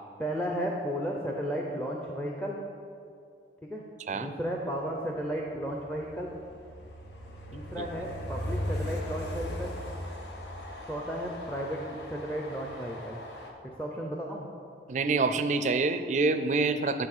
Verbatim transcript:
पहला है polar satellite launch vehicle, ठीक है। दूसरा है पावर सैटेलाइट लॉन्च व्हीकल, तीसरा है पब्लिक सैटेलाइट लॉन्च व्हीकल, चौथा है private satellite launch vehicle. Fifth option बताओ। नहीं नहीं ऑप्शन नहीं चाहिए, ये मैं थोड़ा